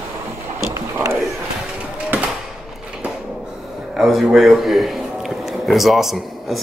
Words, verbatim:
Alright. How was your way up here? It was awesome. That's